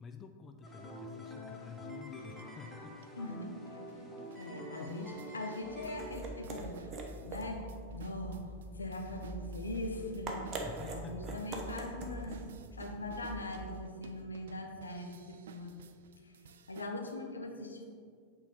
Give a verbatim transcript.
Mas dou conta também de assistir cada dia. A gente é né? Não, será que eu fiz isso? Também está na danada, assim, no meio da série. Mas a última que eu assisti